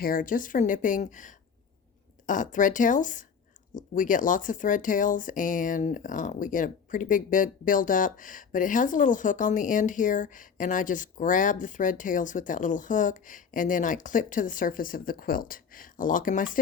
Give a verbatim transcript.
hair just for nipping uh, thread tails. We get lots of thread tails, and uh, we get a pretty big build up, but it has a little hook on the end here, and I just grab the thread tails with that little hook, and then I clip to the surface of the quilt. I lock in my stitch